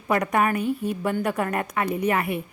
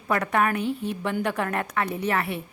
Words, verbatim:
पडताळणी ही बंद करण्यात आलेली आहे.